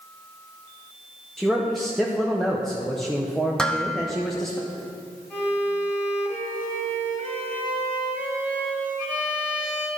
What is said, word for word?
She wrote me stiff little notes in which she informed me that she was to stop.